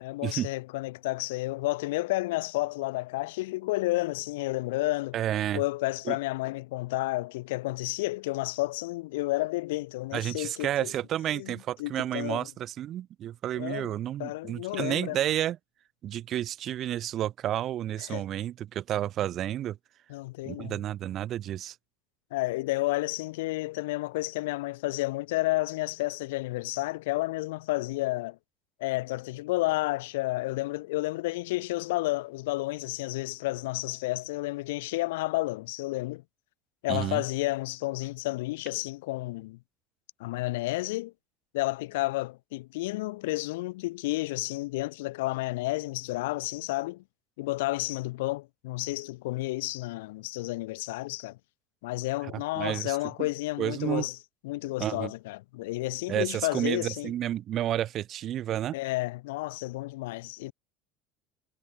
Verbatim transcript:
É bom se reconectar com isso aí. Eu volto e meio, eu pego minhas fotos lá da caixa e fico olhando, assim, relembrando. É, Ou eu peço para minha mãe me contar o que que acontecia, porque umas fotos são... eu era bebê, então eu a nem gente sei o que esquece, que, eu também. Tem foto que que, minha que mãe tá. mostra assim, e eu falei, É, meu, eu o não, cara não não tinha nem lembra, né? ideia de que eu estive nesse local, nesse momento, que eu tava fazendo. Não tem, né? Nada, nada, nada disso. É, e daí eu olho assim que também uma coisa que a minha mãe fazia muito era as minhas festas de aniversário, que ela mesma fazia é, torta de bolacha. Eu lembro, eu lembro da gente encher os balão, os balões assim, às vezes para as nossas festas. Eu lembro de encher e amarrar balão, isso eu lembro. Ela Uhum. fazia uns pãozinhos de sanduíche assim com a maionese. Daí ela picava pepino, presunto e queijo assim dentro daquela maionese, misturava assim, sabe? E botava em cima do pão. Não sei se tu comia isso na, nos teus aniversários, cara. Mas é um, Rapaz, nossa, é esse uma tipo de coisinha coisa muito, não. gos- muito Aham. gostosa, cara. Ele é simples de Essas fazer, comidas assim, assim, mem- memória afetiva, né? é, nossa, é bom demais. E